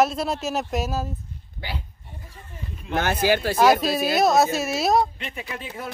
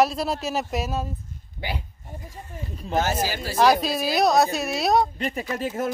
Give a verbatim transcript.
Alicia no tiene pena, dice. Ve. Va, cierto, cierto. Así dijo, así dijo. ¿Viste que el día que